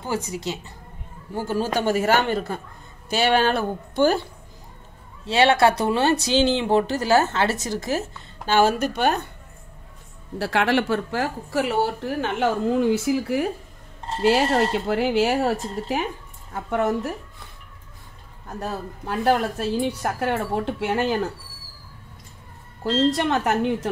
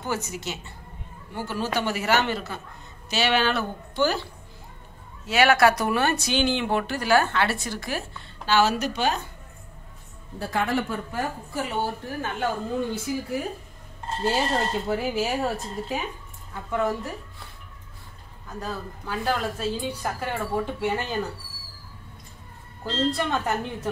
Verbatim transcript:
உப்பு வச்சுருக்கேன். நூக்கு நூற்றம்பது கிராம் இருக்கும். தேவையான உப்பு, ஏலக்காய் தூளும் சீனியும் போட்டு இதில் அடிச்சிருக்கு. நான் வந்து இப்போ இந்த கடலை பருப்பை குக்கரில் ஓட்டு நல்லா ஒரு மூணு விசிலுக்கு வேக வைக்க போகிறேன். வேக வச்சுக்கிட்டேன். அப்புறம் வந்து அந்த மண்டவளத்தை இனி சர்க்கரையோட போட்டு பிணையணும். கொஞ்சமாக தண்ணி ஊற்றணும்.